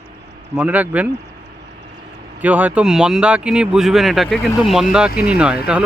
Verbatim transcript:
মনে রাখবেন, কেউ হয়তো মন্দাকিনী বুঝবেন এটাকে, কিন্তু মন্দাকিনী নয়, এটা হলো